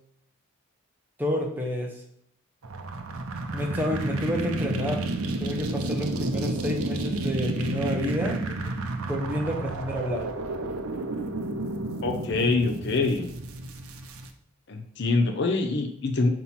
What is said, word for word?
torpes. Me, estaba, me tuve que entrenar, tuve que pasar los primeros seis meses de mi nueva vida volviendo a aprender a hablar. Ok, ok. Entiendo. Oye, y, y te,